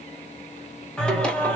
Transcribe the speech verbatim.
(no speech)